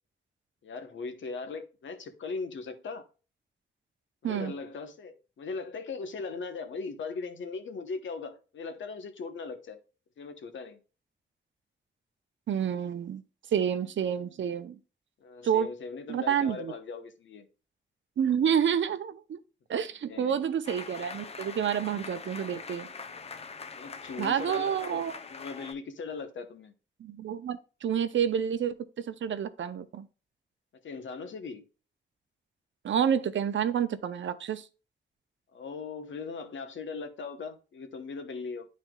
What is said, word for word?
यार वही तो यार, लाइक मैं छिपकली नहीं छू सकता, मुझे डर हम्म। लगता है उससे। मुझे लगता है कि उसे लगना जाए, मुझे इस बात की टेंशन नहीं कि मुझे क्या होगा, मुझे लगता है कि उसे चोट ना लग जाए, इसलिए मैं छूता नहीं। हम्म। Same same same. सेम चोट। सेम, नहीं तो डर पता के मारे नहीं। भाग जाओगे इसलिए। वो तो तू सही कह रहा है, मैं तेरे के मारे भाग जाती हूँ तो देखते ही। नहीं, चूहे से भागो। डर लगता है, चूहे बिल्ली किससे डर लगता है तुम्हें? बहुत, चूहे से, बिल्ली से, कुत्ते, सबसे डर लगता है मेरे को। अच्छा, इंसानों से भी? और नहीं तो क्या, इंसान कौन से कम है, राक्षस। ओ, फिर तो तुम्हें अपने आप से ही डर लगता होगा, क्योंकि तुम भी तो बिल्ली हो।